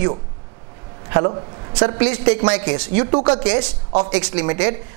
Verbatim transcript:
you. Hello, sir, please take my case. You took a case of X Limited